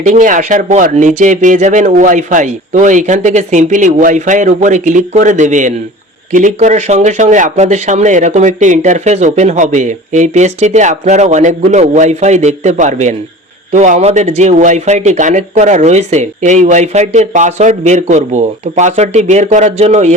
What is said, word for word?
সেটিংয়ে আসার পর নিচে পেয়ে যাবেন ওয়াইফাই। তো এখান থেকে সিম্পলি ওয়াইফাই এর উপরে ক্লিক করে দেবেন। ক্লিক করার সঙ্গে সঙ্গে আপনাদের সামনে এরকম একটি ইন্টারফেস ওপেন হবে। এই পেজটিতে আপনারা অনেকগুলো ওয়াইফাই দেখতে পারবেন। তো আমাদের যে ওয়াইফাইটি কানেক্ট করা রয়েছে এই ওয়াইফাইটির পাসওয়ার্ড বের করব। তো পাসওয়ার্ডটি বের করার জন্য